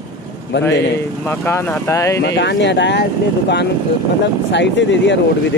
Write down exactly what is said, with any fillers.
बंदे ने मकान हटाया नहीं मकान नहीं हटाया इसलिए दुकान मतलब साइड से दे दिया रोड भी।